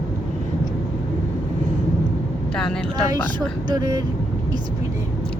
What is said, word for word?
টানেলটা সত্তরের স্পিডে